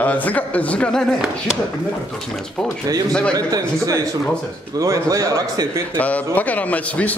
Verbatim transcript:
Zini kā, zini kā, nē, nē, šitā nepretosimies poliši. Ja jums ir pretensijas un... Klausies. Lejā rakstīt pretensijas. Pagaidām mēs visu